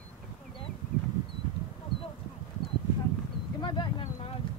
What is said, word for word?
Get my back, never mind.